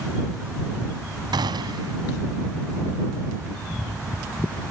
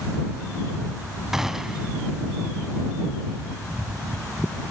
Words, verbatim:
(no speech)